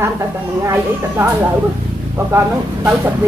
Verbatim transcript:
Anh ta cần ngày để ta lo lỡ, còn con nó tao sạch đi.